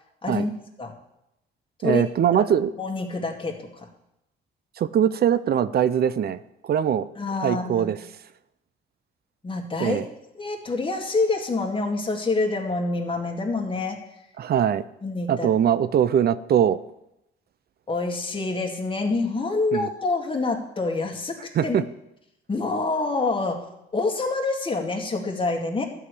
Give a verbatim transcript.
ありまはい。すか？鶏えっと、ま、まずもも肉だけとか。植物性だったら、ま、大豆ですね。これはもう最高でああ。す。ま、大豆でね、摂りやすいですもんね、お味噌汁でも煮豆でもね。はい。煮たあと、ま、お豆腐、納豆。美味しいですね。日本のうん。お豆腐、納豆安くて、もう王様ですよね、食材でね。